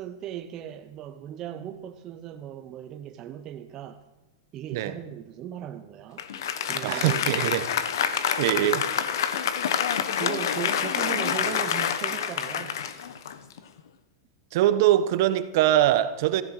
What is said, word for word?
때 이렇게 뭐 문장 문법 순서 뭐, 뭐 이런 게 잘못되니까 이게 네. 여러분들이 무슨 말하는 거야? 아, 예, 예. 예. 저도 그러니까 저도